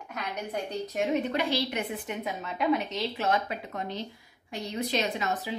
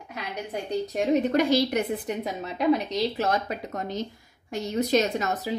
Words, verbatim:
Handles అయితే ఇచ్చారు. ఇది కూడా హీట్ రెసిస్టెన్స్ అనమాట. మనకి ఏ క్లాత్ పట్టుకొని యూజ్ చేయాల్సిన అవసరం